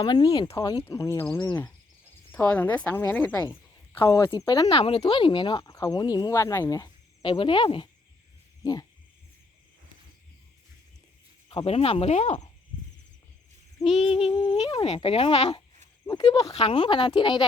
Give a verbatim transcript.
มันมีเห็นทอนี่มองนี่มองนึงอ่ะทอตั้งแต่สังแม่ได้เห็นไปเขาสิไปน้ำหนาวมันเลยตัวนี่แม่เนาะเขาหมูนี่หมูวานไว้ไหมไปหมดแล้วเนี่ยเนี่ยเขาไปน้ำหนาวหมดแล้วนี่เนี่ยก็ยังว่ามันคือบ่ขังขนาดที่ไหนได้